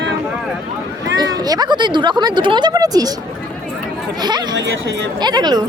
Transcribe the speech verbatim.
এবার তুই দু রকমের দুটো মোজা পড়েছিস? হ্যাঁ, এ দেখলো